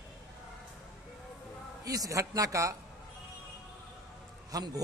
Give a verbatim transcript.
इस घटना का हम